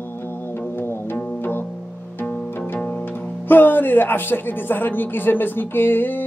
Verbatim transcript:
Lidé a všechny ty zahradníky, řemeslníky.